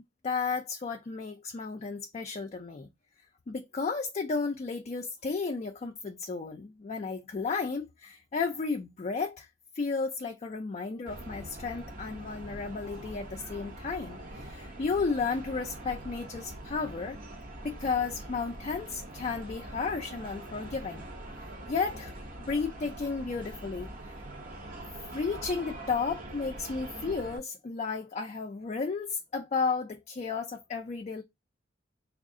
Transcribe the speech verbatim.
That's what makes mountains special to me. Because they don't let you stay in your comfort zone. When I climb, every breath feels like a reminder of my strength and vulnerability at the same time. You learn to respect nature's power because mountains can be harsh and unforgiving, yet breathtaking beautifully. Reaching the top makes me feel like I have rinsed about the chaos of everyday